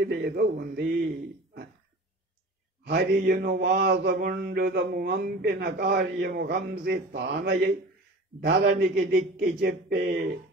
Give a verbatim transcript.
ఏదో ఉంది. హరియును వాసముండుదము అంపిన కార్యము హంసి తానయ్య ధరణికి దిక్కి చెప్పే